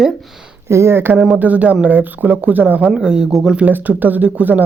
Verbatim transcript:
এই এখানের মধ্যে যদি আপনারা অ্যাপসগুলো খুঁজে না পান, ওই গুগল প্লে স্টোরটা যদি খুঁজে না